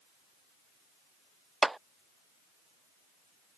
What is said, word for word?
(no speech)